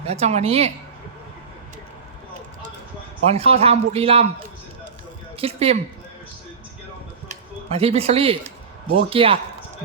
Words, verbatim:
และจังหวะนี้บอลเข้าทางบุรีรัมย์คิดปิมมาที่พิซซารี่โบเกีย